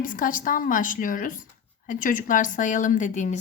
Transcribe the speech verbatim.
Biz kaçtan başlıyoruz? Hadi çocuklar sayalım dediğimiz